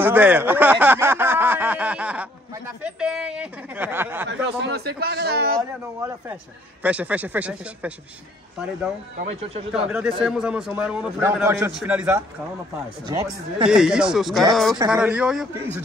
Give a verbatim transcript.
ideia. Vai dar fé bem, hein? Não olha, não olha, fecha. Fecha, fecha, fecha, fecha, fecha, fecha. Paredão. Calma aí, deixa eu te ajudar. Então, agradecemos a Mansão Maromba por primeiramente. Pode finalizar? Calma, parça. Jax. Que isso, os caras cara ali, olha. Que isso?